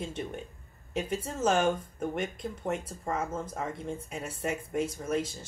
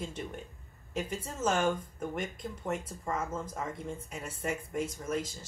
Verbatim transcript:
can do it. If it's in love, the whip can point to problems, arguments, and a sex-based relationship.